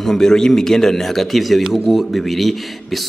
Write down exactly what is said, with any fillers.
ntumbero y'imigenderanire hagati y'ivyo bihugu bibiri.